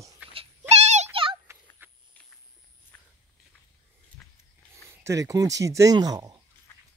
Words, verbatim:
这里空气真好。